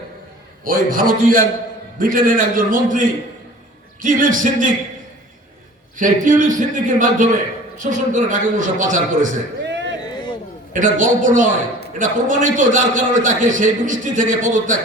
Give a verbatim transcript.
ওই ভারতীয় ব্রিটেনের একজন মন্ত্রী টিউলিপ সিদ্দিক, সেই টিউলিপ সিদ্দিকের মাধ্যমে শোষণ করে টাকা পয়সা পাচার করেছে। এটা গল্প নয়, এটা প্রমাণিত, যার কারণে তাকে সেই মিনিস্ট্রি থেকে পদত্যাগ